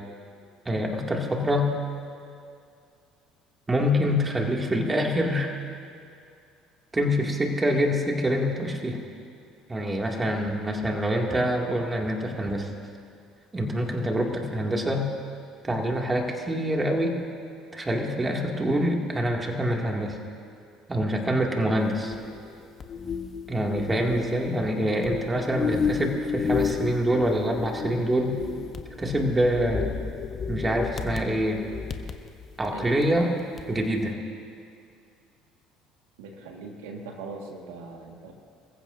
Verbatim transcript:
أكتر فترة ممكن تخليك في الآخر تمشي في سكة غير السكة اللي أنت ماشي فيها. يعني مثلا مثلا لو أنت قلنا إن أنت في هندسة، أنت ممكن تجربتك في هندسة تعلمك حاجات كتير أوي تخليك في الآخر تقول أنا مش هكمل في هندسة أو مش هكمل كمهندس. يعني فاهمني ازاي؟ يعني أنت مثلا بتكتسب في الخمس سنين دول ولا الأربع سنين دول بتكتسب مش عارف اسمها ايه، عقلية جديدة.